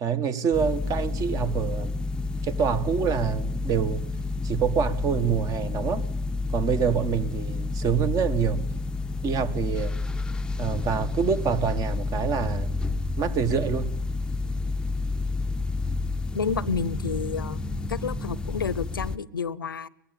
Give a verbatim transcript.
Đấy, ngày xưa các anh chị học ở cái tòa cũ là đều chỉ có quạt thôi, mùa hè nóng lắm. Còn bây giờ bọn mình thì sướng hơn rất là nhiều. Đi học thì uh, vào cứ bước vào tòa nhà một cái là mắt rười rượi luôn. Bên bọn mình thì uh, các lớp học cũng đều được trang bị điều hòa